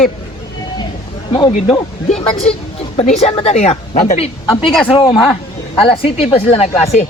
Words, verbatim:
Maugid no? Di man si panisan man tani ha. Ang, pi ang pikas room ha. Alas City pa sila nagklase.